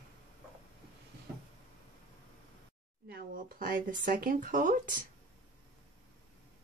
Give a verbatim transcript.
Now we'll apply the second coat.